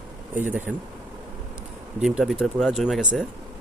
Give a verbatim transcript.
এই যে দেখেন ডিমটা ভিতরে পুরো জমে গেছে